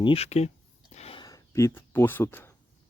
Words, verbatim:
ніжки під посуд.